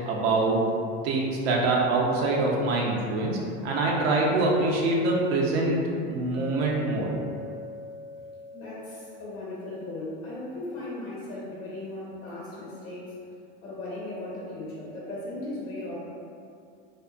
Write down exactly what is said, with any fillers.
about things that are outside of my influence, and I try to appreciate the present moment more. That's a wonderful goal. I often find myself dwelling on past mistakes or worrying about the future. The present is way off.